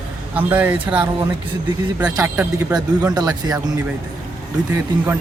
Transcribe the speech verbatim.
আমরা এছাড়া আরও অনেক কিছু দেখেছি। প্রায় চারটার দিকে প্রায় দুই ঘন্টা লাগছে এই আগুন নিভাইতে, দুই থেকে তিন ঘন্টা